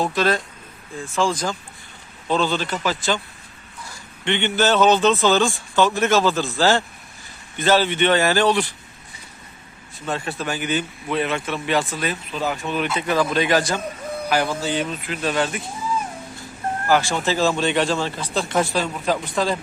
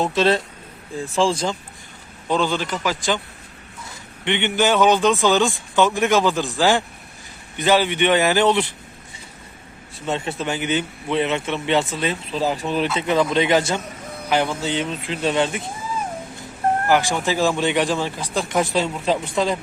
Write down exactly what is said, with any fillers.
Tavukları e, salacağım. Horozları kapatacağım. Bir günde horozları salarız. Tavukları kapatırız. He? Güzel bir video yani olur. Şimdi arkadaşlar ben gideyim. Bu evraklarımı bir hazırlayayım. Sonra akşama doğru tekrardan buraya geleceğim. Hayvanlara yemin suyunu da verdik. Akşama tekrardan buraya geleceğim arkadaşlar. Kaç tane yumurta yapmışlar hep